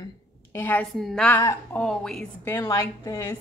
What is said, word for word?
It has not always been like this.